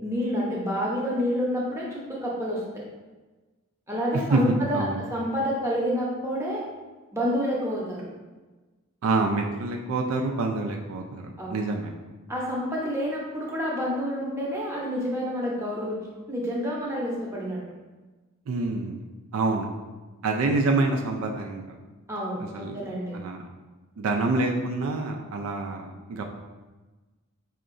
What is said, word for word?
నీళ్ళు అంటే బావిలో నీళ్ళున్నప్పుడే చుట్టూ కప్పలొస్తాయి. అలాగే సంపద, అవును. సంపద కలిగినప్పుడే బంధువులెక్కువవుతారు. ఆ! మిత్రులెక్కువవుతారు, బంధువులెక్కువవుతారు. అవును. నిజమే. ఆ సంపద లేనప్పుడు కూడా ఆ బంధువులుంటేనే అది నిజమైన మనకు గౌరవం ఇచ్చినట్టు, నిజంగా మనల్ని ఇష్టపడినట్టు. హ్మ్. అవును. అదే నిజమైన సంపద ఇంకా. అవును. అసలు అంతేనండి. ఆ! ధనం లేకున్నా అలా గప్